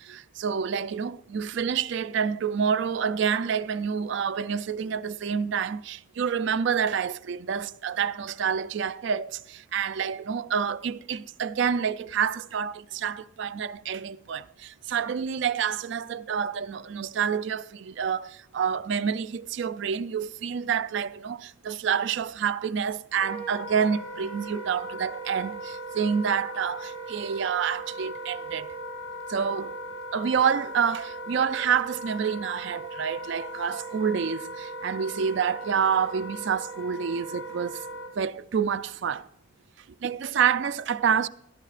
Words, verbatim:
So like, you know, you finished it, and tomorrow again, like when you uh, when you're sitting at the same time, you remember that ice cream. That's uh, that nostalgia hits. And like, you know, uh, it it's again like it has a starting starting point and ending point. Suddenly, like as soon as the uh, the no- nostalgia feel uh, uh, memory hits your brain, you feel that, like, you know, the flourish of happiness, and again it brings you down to that end, saying that, uh, hey, yeah, actually it ended. So uh, we all uh, we all have this memory in our head, right? Like our school days, and we say that, yeah, we miss our school days, it was ve- too much fun. Like the sadness attached